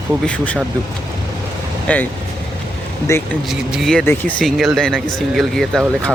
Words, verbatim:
খুবই সুস্বাদু। এই দেখ গিয়ে দেখি সিঙ্গেল দেয় নাকি, সিঙ্গেল গিয়ে তাহলে খাবো।